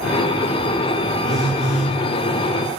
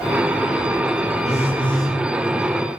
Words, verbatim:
(no speech)